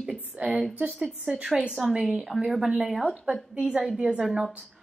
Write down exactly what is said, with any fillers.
It's uh, just its a trace on the on the urban layout, but these ideas are not